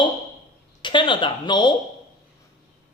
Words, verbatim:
Canada, no.